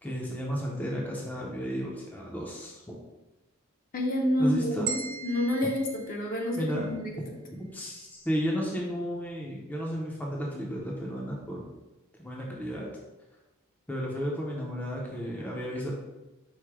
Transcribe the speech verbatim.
que se llama Santera Casa vive Divorciada dos. Ayer no, ¿Lo has visto? no, no lo he visto, pero a ver, no sé Mira, de qué trata. sí, yo no soy muy, yo no soy muy fan de las películas peruanas por tema de la calidad, pero lo fui a ver por mi enamorada que había visto